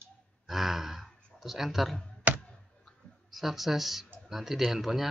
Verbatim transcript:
Nah, terus enter. Sukses. Nanti di handphonenya